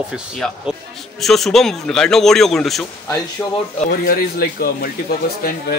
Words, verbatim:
Office. Yeah. Okay. So Shubham, right now what you are going to show? I'll show about over here is like a multi-purpose tent where